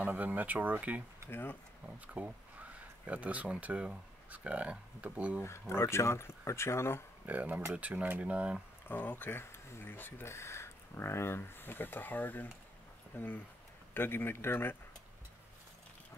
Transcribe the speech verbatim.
Donovan Mitchell rookie. Yeah. That's cool. Got yeah. this one too. This guy, the blue rookie. Archon, Arciano? Yeah, number to two ninety-nine. Oh, okay. You can see that. Ryan. I got the Harden and Dougie McDermott.